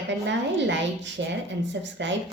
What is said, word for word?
करना है, like share and subscribe